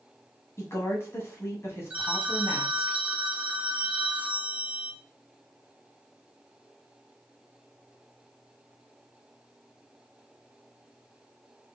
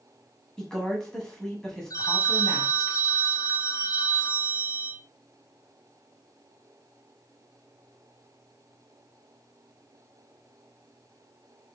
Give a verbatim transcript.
He guards the sleep of his pauper master.